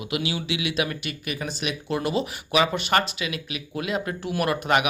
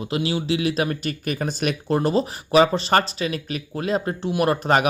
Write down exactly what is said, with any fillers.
তো নিউ দিল্লিতে আমি ঠিক এখানে সিলেক্ট করে নেবো। করার পর সার্চ ট্রেনে ক্লিক করলে আপনি টুমোর অর্থাৎ আগামী